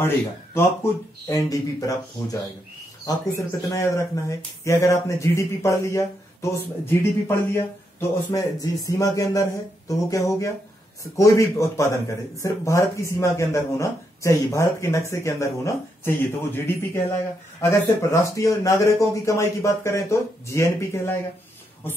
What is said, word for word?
बढ़ेगा तो आपको एनडीपी प्राप्त हो जाएगा। आपको सिर्फ इतना याद रखना है कि अगर आपने जीडीपी पढ़ लिया तो उस जीडीपी पढ़ लिया तो उसमें सीमा के अंदर है तो वो क्या हो गया, कोई भी उत्पादन करे सिर्फ भारत की सीमा के अंदर होना चाहिए, भारत के नक्शे के अंदर होना चाहिए तो वो जीडीपी कहलाएगा। अगर सिर्फ राष्ट्रीय नागरिकों की कमाई की बात करें तो जीएनपी कहलाएगा।